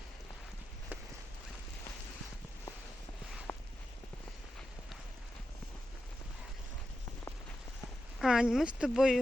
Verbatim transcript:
Ань, ми з тобою